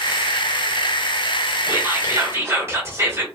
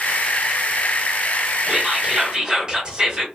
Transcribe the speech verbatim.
When I kill a cut